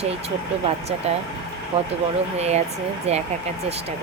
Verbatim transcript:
সেই ছোট্ট বাচ্চাটা কত বড় হয়ে গেছে যে একা একা চেষ্টা